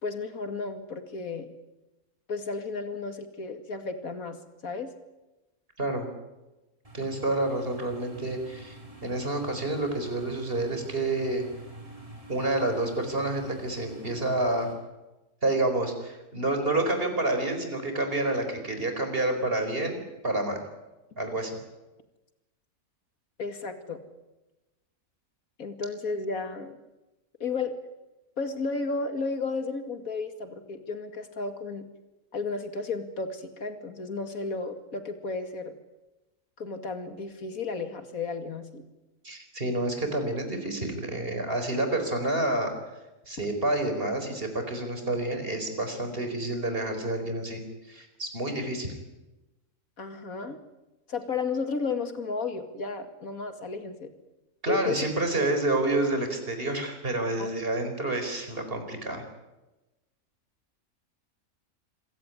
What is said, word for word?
pues mejor no, porque pues al final uno es el que se afecta más, ¿sabes? Claro, tienes toda la razón. Realmente en esas ocasiones lo que suele suceder es que una de las dos personas es la que se empieza, o sea, digamos, no, no lo cambian para bien, sino que cambian a la que quería cambiar para bien, para mal, algo así. Exacto. Entonces ya, igual, pues lo digo, lo digo desde mi punto de vista, porque yo nunca he estado como en alguna situación tóxica, entonces no sé lo, lo que puede ser como tan difícil alejarse de alguien así. Sí, no, es que también es difícil. Eh, así la persona sepa y demás y sepa que eso no está bien, es bastante difícil de alejarse de alguien así. Es muy difícil. Ajá. O sea, para nosotros lo vemos como obvio, ya, nomás, aléjense. Pero Claro, y pues, siempre se ve desde obvio desde el exterior, pero desde adentro es lo complicado.